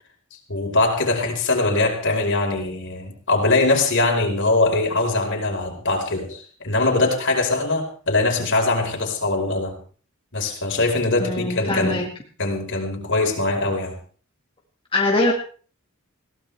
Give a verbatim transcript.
وبعد كده الحاجات السهلة اللي هي بتتعمل يعني، أو بلاقي نفسي يعني اللي هو إيه عاوز أعملها بعد بعد كده. إنما لو بدأت بحاجة سهلة بلاقي نفسي مش عايز أعمل الحاجة الصعبة اللي بدأها. بس فشايف إن ده تكنيك امم كان كان فاهمك. كان كان كويس معايا أوي يعني. انا دايما